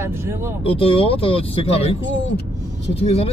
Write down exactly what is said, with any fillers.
Drzewo. No to jo, to ciekawe. Co tu jest za